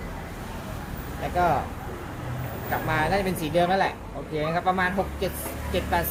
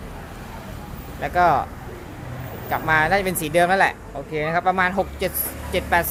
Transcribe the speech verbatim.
แล้วก็กลับมาน่าจะเป็นสีเดิมแล้วแหละโอเคนะครับประมาณหก เจ็ด เจ็ด แปด